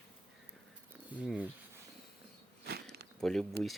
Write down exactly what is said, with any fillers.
Полюбуйся.